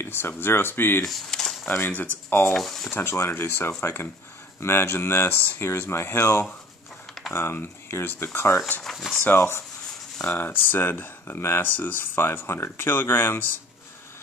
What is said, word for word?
So if zero speed, that means it's all potential energy. So if I can imagine this, here's my hill, um, here's the cart itself. Uh, it said the mass is five hundred kilograms.